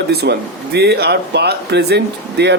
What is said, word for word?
this one, they are present, they are